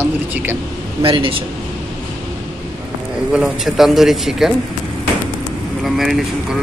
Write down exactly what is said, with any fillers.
tandoori chicken marination, এগুলো হচ্ছে tandoori chicken, এগুলো ম্যারিনেশন করে